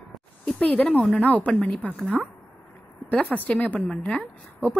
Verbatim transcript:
இப்போ இதை நம்ம ஒன்றுனா ஓப்பன் பண்ணி பார்க்கலாம். இப்போ தான் ஃபஸ்ட் டைமே ஓப்பன் பண்ணுறேன். ஓப்பன்